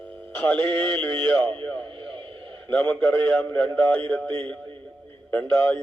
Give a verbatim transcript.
Hallelujah. നമുക്കറിയാം രണ്ടായിരത്തി രണ്ടായിരത്തി